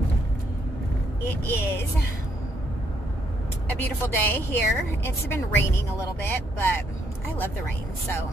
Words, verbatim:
It is a beautiful day here. It's been raining a little bit, but I love the rain, so